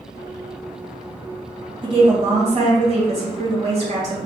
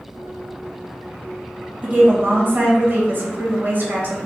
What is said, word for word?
He gave a long sigh of relief as he threw the waste scraps